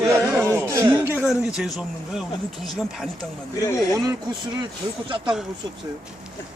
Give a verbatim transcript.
긴 게 가는 게 재수 없는 거야. 우리는 두 시간 반이 딱 맞네. 그리고 오늘 코스를 결코 짧다고 볼 수 없어요.